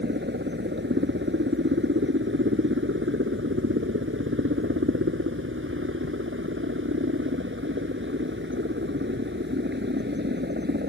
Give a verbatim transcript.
(no speech)